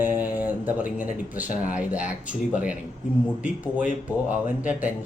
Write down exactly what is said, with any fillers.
എന്താ പറയുക ഇങ്ങനെ ഡിപ്രഷൻ ആയത് ആക്ച്വലി പറയുകയാണെങ്കിൽ ഈ മുടി പോയപ്പോൾ അവൻ്റെ ടെൻഷൻ